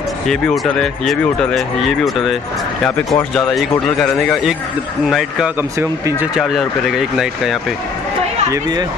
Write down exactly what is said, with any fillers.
ये भी होटल है, ये भी होटल है, ये भी होटल है। यहाँ पे कॉस्ट ज़्यादा, एक होटल का रहने का एक नाइट का कम से कम तीन से चार हज़ार रुपये रहेगा एक नाइट का यहाँ पे। ये भी है।